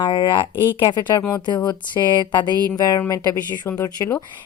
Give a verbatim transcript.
আর এই ক্যাফেটার মধ্যে হচ্ছে তাদের এনভায়রনমেন্টটা বেশি সুন্দর ছিল